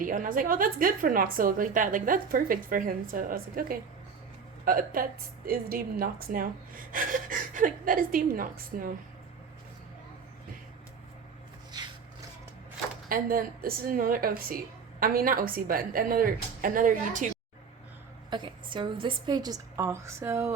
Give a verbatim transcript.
And I was like, oh, that's good for Nox to look like that. Like, that's perfect for him. So I was like, okay. Uh, that is deemed Nox now. Like, that is deemed Nox now. And then this is another O C. I mean, not O C, but another another YouTube. Okay, so this page is also